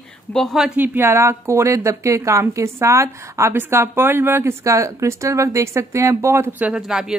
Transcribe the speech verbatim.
बहुत ही प्यारा कोरे दबके काम के साथ आप इसका पर्ल वर्क, इसका क्रिस्टल वर्क देख सकते हैं। बहुत खूबसूरत जनाब ये